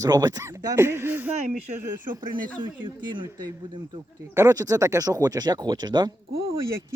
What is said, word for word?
зробите. Да, ми ж не знаємо ще, що принесуть і вкинуть, то й будемо товкти. Коротше, це таке, що хочеш, як хочеш, так? Да? Кого, які?